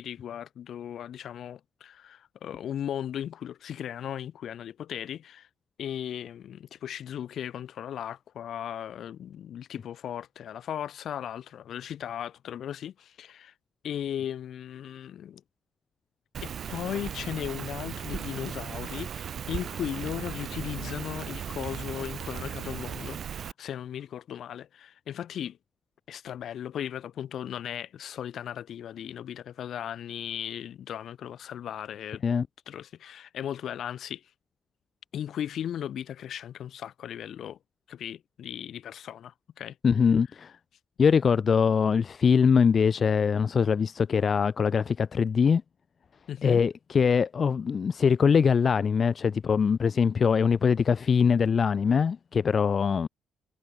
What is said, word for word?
riguardo a, diciamo, eh, un mondo in cui loro si creano, in cui hanno dei poteri, e mh, tipo Shizuke controlla l'acqua, eh, il tipo forte ha la forza, l'altro ha la velocità, tutte robe così. E, mh, e poi ce n'è un altro dei dinosauri in cui loro riutilizzano il coso in cui hanno creato il mondo, se non mi ricordo male. E infatti è strabello, poi ripeto appunto non è solita narrativa di Nobita che fa danni, Doraemon che lo va a salvare, Sì. tutte così. È molto bello, anzi in quei film Nobita cresce anche un sacco a livello, capì, di, di persona, ok? Mhm. Io ricordo il film invece, non so se l'ha visto, che era con la grafica tre D Mhm. e che oh, si ricollega all'anime, cioè tipo per esempio è un'ipotetica fine dell'anime, che però